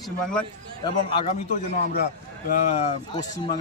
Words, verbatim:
পশ্চিমবাংলায় এবং আগামীতেও যেন আমরা পশ্চিমবাংলা